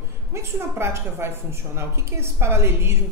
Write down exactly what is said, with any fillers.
Como é que isso na prática vai funcionar? O que é esse paralelismo